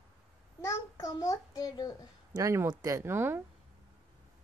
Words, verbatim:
なんか持ってる。何持ってんの？